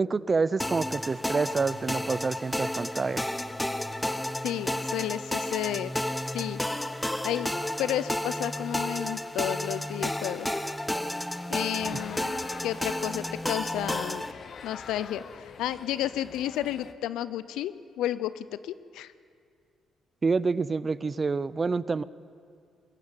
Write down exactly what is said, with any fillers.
único que a veces como que te estresas de no pasar ciertas pantallas. Sí, suele suceder, sí. Ay, pero eso pasa como en todos los videojuegos. Eh, ¿Qué otra cosa te causa nostalgia? Ah, ¿llegaste a utilizar el Tamagotchi o el walkie-talkie? Fíjate que siempre quise, bueno, un Tamagotchi.